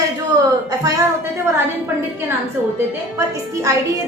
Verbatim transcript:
जो F I R होते थे वो राजेंद्र पंडित के नाम से होते थे, पर इसकी आईडी